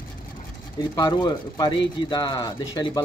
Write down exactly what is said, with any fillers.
Ele parou, eu parei de dar, deixar ele